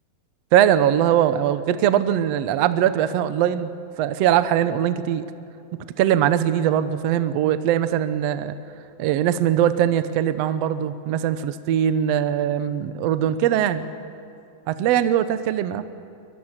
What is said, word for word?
فعلا والله. هو هو غير كده برضو ان الالعاب دلوقتي بقى فيها اونلاين، ففي العاب حاليا اونلاين كتير، ممكن تتكلم مع ناس جديده برضو، فاهم؟ وتلاقي مثلا آه، آه، ناس من دول تانية تتكلم معاهم برضو، مثلا فلسطين، آه، اردن كده يعني، هتلاقي يعني دول تانية تتكلم معاهم.